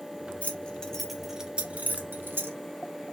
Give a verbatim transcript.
(no speech)